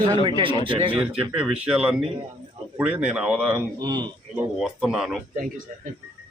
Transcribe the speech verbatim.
మీరు చెప్పే విషయాలన్నీ ఇప్పుడే నేను అవగాహనలో వస్తున్నాను.